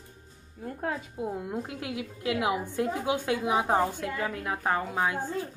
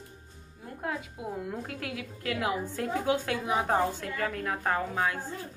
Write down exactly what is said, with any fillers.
Nunca, tipo, nunca entendi porque não. Sempre gostei do Natal, sempre amei Natal, mas...